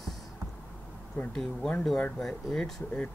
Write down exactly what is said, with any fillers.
twenty-one divided by eight, so eight